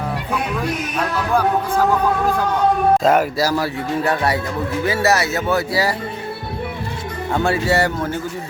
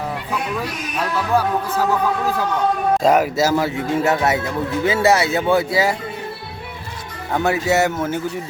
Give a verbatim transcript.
চাওক এতিয়া আমাৰ জুবিন গাৰ্গ আহি যাব, জুবিন দা আহি যাব এতিয়া আমাৰ এতিয়া মণিকুটিত